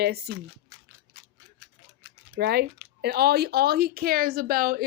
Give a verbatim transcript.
that seed, right? And all he, all he cares about